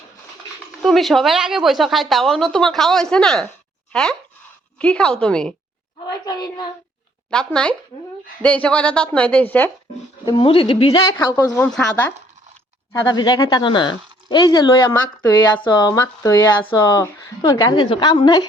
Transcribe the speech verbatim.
তুমি সবার আগে বইছো খাইতা, অন্য তোমার খাওয়া হয়েছে না? হ্যাঁ কি খাও তুমি? দাঁত নাই দিয়েছে, কয়টা দাঁত নাই দিয়েছে? মুড়ি ভিজায় খাও, কম কম সাদা সাদা ভিজায় খাইতা না? এই যে লইয়া মাখতে আছো মাখতে আছো, তোমার গার্জেন কাম নাই।